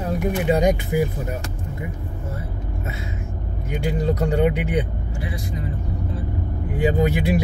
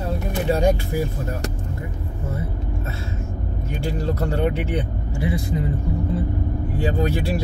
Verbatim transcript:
I'll give you a direct fail for that. Okay. Why? You didn't look on the road, did you? I didn't see them in the pool. Yeah, but you didn't.